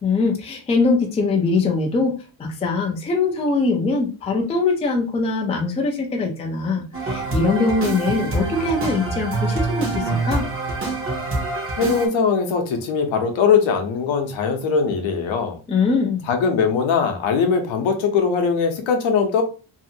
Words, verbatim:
음, 행동 지침을 미리 정해도 막상 새로운 상황이 오면 바로 떠오르지 않거나 망설여질 때가 있잖아. 이런 경우에는 어떻게 하면 잊지 않고 실천할 수 있을까? 새로운 상황에서 지침이 바로 떠오르지 않는 건 자연스러운 일이에요. 음, 작은 메모나 알림을 반복적으로 활용해 습관처럼